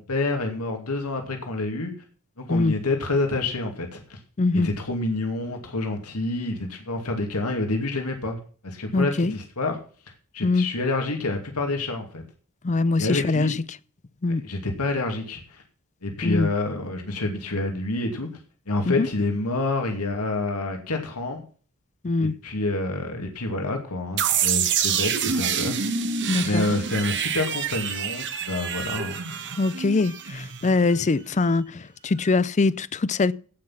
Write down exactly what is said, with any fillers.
père est mort deux ans après qu'on l'ait eu, donc on y Mm. était très attachés en fait. Il était Mhm. trop mignon, trop gentil, il faisait tout le temps faire des câlins et au début je l'aimais pas. Parce que pour la Ok. petite histoire, j'ai- je Mm. suis allergique à la plupart des chats en fait. Ouais, moi Et aussi, je suis avec lui, allergique. Mm. ouais, j'étais pas allergique. Et puis Mm. euh, je me suis habitué à lui et tout. Et en fait, Mhm. il est mort il y a quatre ans. Et Mm. puis, euh, et puis voilà quoi, hein. C'était c'était bête, c'était un peu. Mais D'accord. euh, c'est un super compagnon. Bah, voilà, hein. Ok. Euh, c'est, enfin, tu, tu as fait tout- toute sa